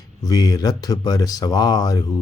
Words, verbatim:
वे रथ पर सवार हुए।